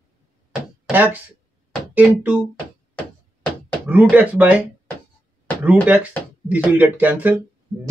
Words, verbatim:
x into root x by root x. This will get cancelled.